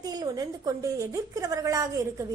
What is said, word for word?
உணர்ந்து கொண்டு எதிர்க்கிறவர்களாக இருக்க வேண்டும்.